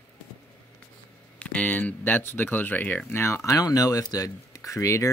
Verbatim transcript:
And that's the colors right here. Now, I don't know if the creator